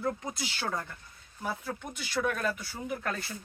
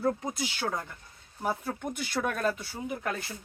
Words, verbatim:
পঁচিশশো টাকা, মাত্র পঁচিশশো টাকার এত সুন্দর কালেকশন